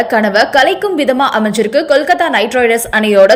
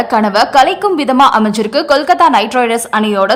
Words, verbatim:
கனவை கலைக்கும் விதமா அமைஞ்சிருக்கு கொல்கத்தா நைட் ரைடர்ஸ் அணியோட